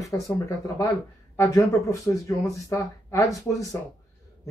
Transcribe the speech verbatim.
qualificação no mercado de trabalho, a Jumper Professores de Idiomas está à disposição.